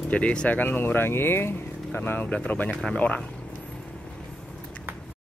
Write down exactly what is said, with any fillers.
Jadi saya akan mengurangi karena udah terlalu banyak ramai orang.